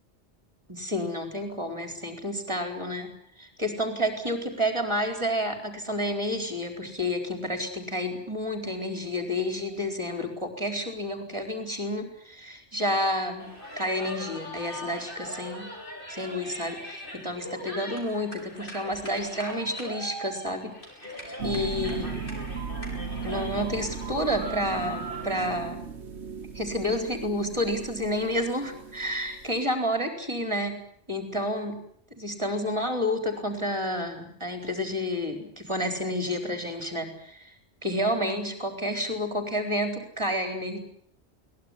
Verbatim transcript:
Sim, não tem como, é sempre instável, né. Questão que aqui o que pega mais é a questão da energia, porque aqui em Paraty tem caído muita energia desde dezembro, qualquer chuvinha, qualquer ventinho, já cai a energia, aí a cidade fica sem sem luz, sabe. Então isso tá pegando muito, até porque é uma cidade extremamente turística, sabe. E não não tem estrutura pra pra receber os vi os turistas e nem mesmo quem já mora aqui, né. Então, estamos numa luta contra a empresa de que fornece energia pra gente, né, que realmente qualquer chuva, qualquer vento, cai a ener